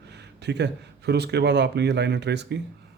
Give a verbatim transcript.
ठीक है। फिर उसके बाद आपने ये लाइनें ट्रेस की,